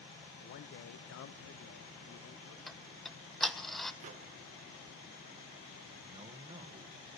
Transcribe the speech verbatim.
One day, dump the day. No, no.